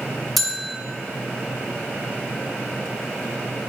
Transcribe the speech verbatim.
(no speech)